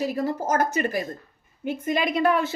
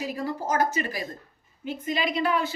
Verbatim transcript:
ശരിക്കും ഒന്ന് ഉടച്ചെടുക്കുക. ഇത് മിക്സിയിൽ അടിക്കേണ്ട ആവശ്യം